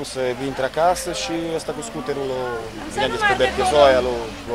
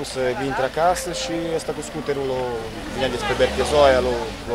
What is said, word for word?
Să vin acasă și ăsta cu scooterul vine despre Berchezoaia,